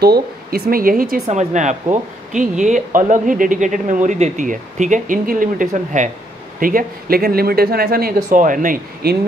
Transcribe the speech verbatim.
तो इसमें यही चीज़ समझना है आपको कि ये अलग ही डेडिकेटेड मेमोरी देती है, ठीक है, इनकी लिमिटेशन है, ठीक है, लेकिन लिमिटेशन ऐसा नहीं है कि सौ है, नहीं, इनमें